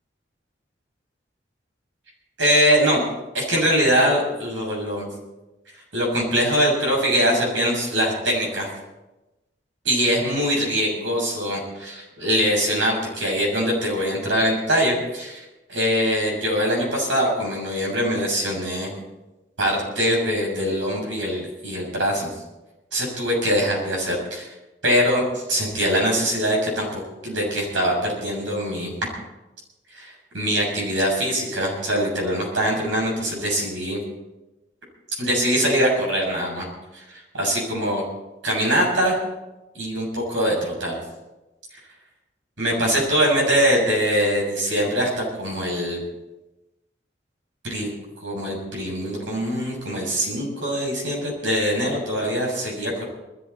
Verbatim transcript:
Eh, no, es que en realidad lo, lo, lo complejo del CrossFit es hacer bien las técnicas y es muy riesgoso lesionarte, que ahí es donde te voy a entrar en detalle. Eh, yo el año pasado, como en noviembre, me lesioné parte de- del hombro y el, y el brazo. Entonces tuve que dejar de hacer, pero sentía la necesidad de que tampoco, de que estaba perdiendo mi, mi actividad física. O sea, literal no estaba entrenando, entonces decidí, decidí salir a correr nada más. Así como caminata y un poco de trotar. Me pasé todo el mes de, de diciembre hasta como el pri- como el prim- como, como el cinco de diciembre, de enero todavía seguía